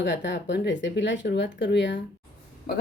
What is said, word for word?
मग आता आपण रेसिपीला सुरुवात करूया. बघा